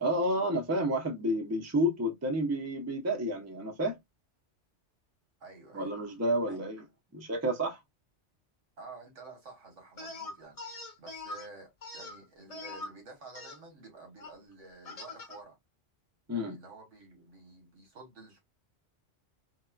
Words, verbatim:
آه، آه، أنا فاهم واحد بي بيشوط والتاني بي بيدا يعني أنا فاهم. ايوه والّا ايوه. مش ده والّا إيه؟ مش هي كده صح؟ اه انت لا صح صح مظبوط يعني. بس آه، يعني ال- اللي بيدافع ده دايما بيبقى بيبقى ال- اللي واقف ورا، يعني إمم. اللي هو بي بي بيصد